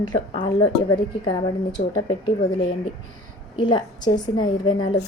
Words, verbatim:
ఇంట్లో హాల్లో ఎవరికి కనబడని చోట పెట్టి వదిలేయండి. ఇలా చేసిన ఇరవై నాలుగు